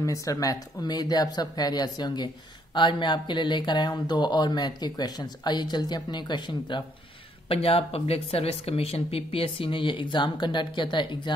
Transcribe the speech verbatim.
Mister math, उम्मीद है आप सब खैरियत से होंगे। आज मैं आपके लिए लेकर आया हूँ दो और मैथ के क्वेश्चंस। आइए चलते हैं अपने क्वेश्चन की तरफ। Punjab public service commission PPSC ने ये एग्जाम कंडक्ट किया था। एग्जाम